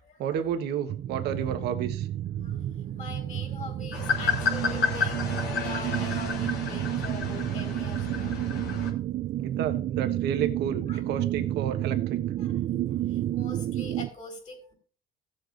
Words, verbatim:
What about you? What are your hobbies? My main hobby is actually playing the guitar. I have been playing for about ten years now. Guitar, that's really cool. Acoustic or electric? Mostly acoustic.